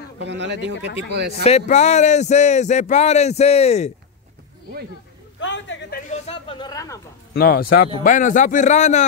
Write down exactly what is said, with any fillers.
Como no les dijo qué tipo de zapa. ¡Sepárense! ¡Sepárense! Uy. ¿Cómo te digo zapa, no rana, pa? No, sapo. Bueno, sapo y rana.